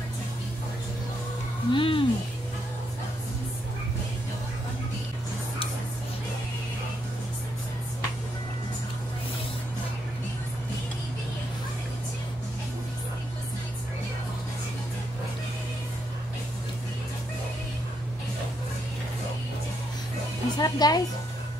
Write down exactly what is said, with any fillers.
Hmm. Ang sarap, guys.